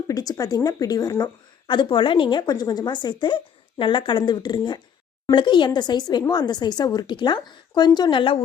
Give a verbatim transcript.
பிடிச்சு பார்த்திங்கன்னா பிடி வரணும். அதுபோல் நீங்கள் கொஞ்சம் கொஞ்சமாக சேர்த்து நல்லா கலந்து விட்டுருங்க. நம்மளுக்கு எந்த சைஸ் வேணுமோ அந்த சைஸை உருட்டிக்கலாம். கொஞ்சம் நல்லா